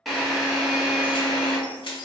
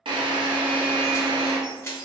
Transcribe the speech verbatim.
(no speech)